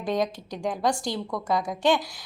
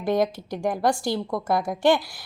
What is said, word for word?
ಬೇಯಕ್ಕಿಟ್ಟಿದ್ದೆ ಅಲ್ವಾ steam cook ಆಗೋಕ್ಕೆ,